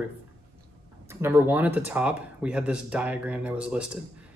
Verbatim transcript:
Number one at the top, we had this diagram that was listed.